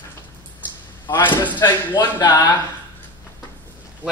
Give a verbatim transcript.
All right, let's take one die.